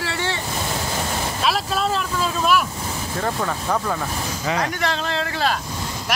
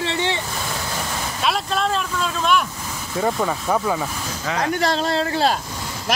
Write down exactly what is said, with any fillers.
கலக்கலான இடத்துல இருக்குமா? சிறப்புண்ணா, சாப்பிடலாண்ணா. தண்ணி தாங்கலாம் எடுக்கல.